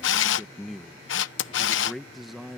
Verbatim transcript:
new, and a great desire